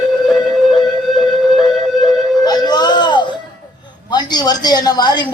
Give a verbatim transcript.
வண்டி வருது என்ன மாறி